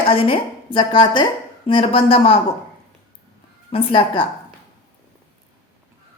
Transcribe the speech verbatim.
അതിന് സക്കാത്ത് നിർബന്ധമാകും. മനസ്സിലാക്കുക.